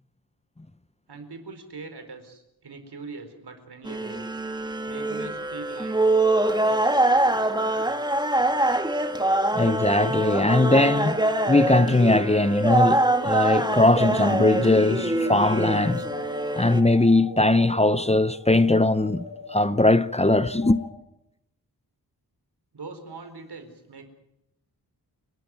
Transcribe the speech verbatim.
And people stare at us in a curious but friendly way, making us feel like Exactly, and then we continue again, you know, like crossing some bridges, farmlands, and maybe tiny houses painted on uh, bright colors. those small details make